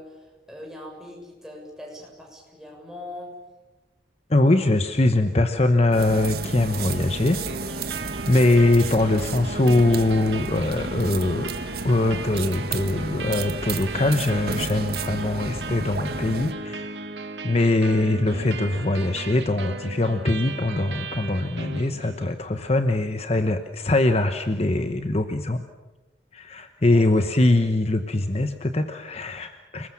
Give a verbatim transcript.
il y a un pays qui te- qui t'attire particulièrement? Oui, je suis une personne euh, qui aime voyager, mais dans le sens où euh, euh, euh, de, de, euh, de local, je- j'aime vraiment rester dans le pays. Mais le fait de voyager dans différents pays pendant, pendant une année, ça doit être fun et ça, éla- ça élargit les- l'horizon. Et aussi le business peut-être.